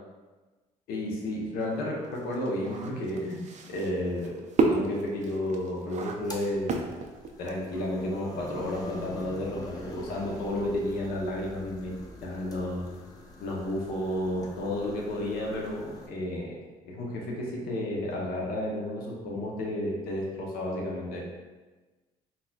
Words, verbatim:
Y sí, realmente re- recuerdo bien porque eh, un viaje que yo creo que estuve tranquilamente unas cuatro horas tratando de hacerlo, usando todo lo que tenía, la lágrima, los, los bufos, todo lo que podía, pero eh, es un jefe que si te agarra en uno de sus pomos te, te destroza básicamente.